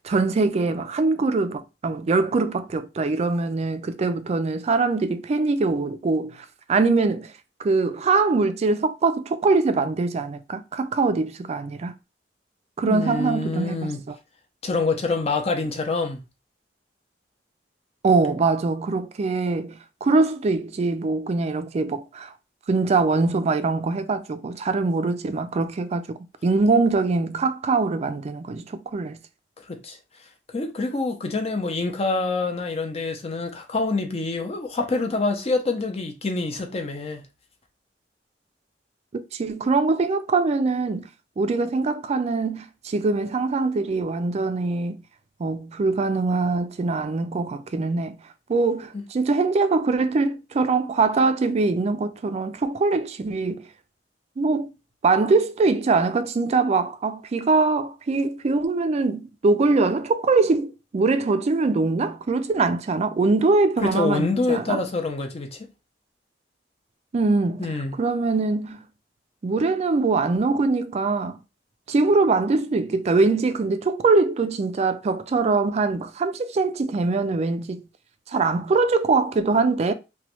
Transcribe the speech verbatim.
전 세계에 막 한 그룹, 막, 아, 열 그룹밖에 없다 이러면은 그때부터는 사람들이 패닉이 오고 아니면 그 화학 물질을 섞어서 초콜릿을 만들지 않을까? 카카오 닙스가 아니라. 그런 상상도 좀 음, 해봤어. 저런 것처럼 마가린처럼. 어, 맞아. 그렇게, 그럴 수도 있지. 뭐, 그냥 이렇게 뭐, 분자, 원소 막 이런 거 해가지고, 잘은 모르지만, 그렇게 해가지고, 인공적인 카카오를 만드는 거지, 초콜릿을. 그렇지. 그, 그리고 그 전에 뭐 잉카나 이런 데에서는 카카오잎이 화폐로다가 쓰였던 적이 있기는 있었다며. 그치. 그런 거 생각하면은, 우리가 생각하는 지금의 상상들이 완전히, 어, 불가능하지는 않을 것 같기는 해. 뭐, 진짜 헨젤과 그레텔처럼 과자집이 있는 것처럼 초콜릿 집이 뭐 만들 수도 있지 않을까? 진짜 막 아, 비가 비, 비 오면은 녹으려나? 초콜릿이 물에 젖으면 녹나? 그러진 않지 않아? 온도의 그렇죠. 변화만 있지 온도에 않아? 따라서 그런 거지, 그치? 음, 음, 그러면은 물에는 뭐 안 녹으니까 집으로 만들 수도 있겠다. 왠지 근데 초콜릿도 진짜 벽처럼 한 막 삼십 센티미터 되면은 왠지 잘 안 부러질 것 같기도 한데.